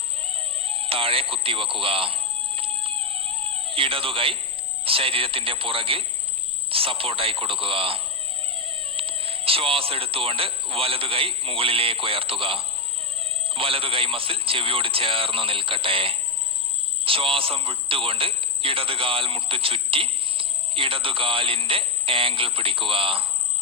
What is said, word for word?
താഴെ കുത്തിവെക്കുക. ഇടതുകൈ ശരീരത്തിന്റെ പുറകിൽ സപ്പോർട്ടായി കൊടുക്കുക. ശ്വാസം എടുത്തുകൊണ്ട് വലതുകൈ മുകളിലേക്ക് ഉയർത്തുക. വലതുകൈ മസിൽ ചെവിയോട് ചേർന്ന് നിൽക്കട്ടെ. ശ്വാസം വിട്ടുകൊണ്ട് ഇടതുകാൽ മുട്ട് ചുറ്റി ഇടതുകാലിന്റെ ആംഗിൾ പിടിക്കുക.